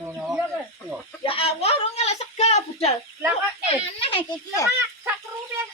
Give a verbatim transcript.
Ya Allah, orang ngelak sega budal. Lah kok aneh iki ya. Sak kerune